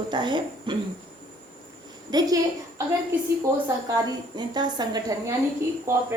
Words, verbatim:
होता है। देखिए, अगर किसी को सहकारिता संगठन यानी कि कोऑपरेटिव